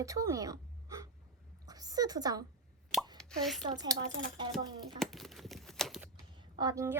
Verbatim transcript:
처음이에요. 컵스 두 장. 벌써 제 마지막 앨범입니다. 와, 민규